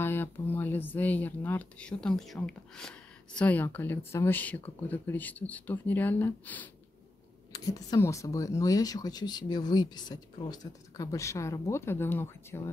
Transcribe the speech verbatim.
по Ализе, Ярнард, еще там в чем-то. Своя коллекция. Там вообще какое-то количество цветов нереальное. Это само собой. Но я еще хочу себе выписать просто. Это такая большая работа. Я давно хотела